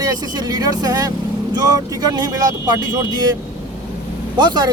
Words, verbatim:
ऐसे ऐसे लीडर्स हैं जो टिकट नहीं मिला तो पार्टी छोड़ दिए, बहुत सारे